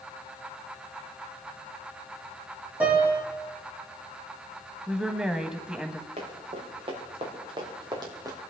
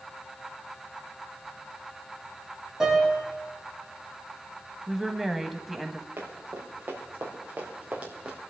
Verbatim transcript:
We were married at the end of